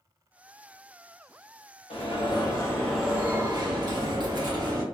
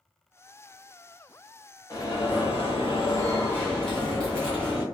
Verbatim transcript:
(no speech)